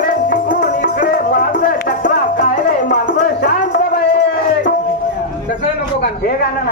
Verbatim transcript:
तिकडून इकडे वाजलं चक्रा काय रे माझं शांत बाई. तसं नको गाणं हे गाणं